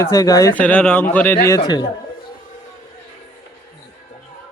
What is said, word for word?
Guys এরা রং করে দিয়েছে।